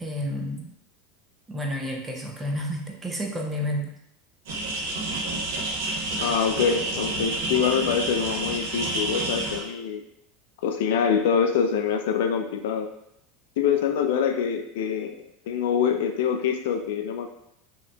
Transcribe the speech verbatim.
Eh, bueno, y el queso, claramente. Queso y condimentos. Ah, ok, ok. Sí, igual me parece como muy difícil. Vos sabés que a mí cocinar y todo eso se me hace re complicado. Estoy pensando que ahora que, que tengo, hue- que tengo queso, que no me